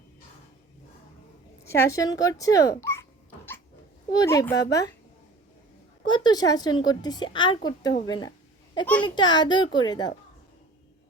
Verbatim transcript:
শাসন করছো? ওরে বাবা, কত শাসন করতেছি, আর করতে হবে না, এখন একটু আদর করে দাও।